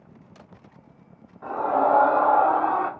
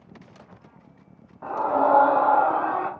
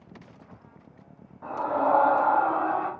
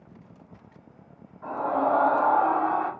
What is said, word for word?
(no speech)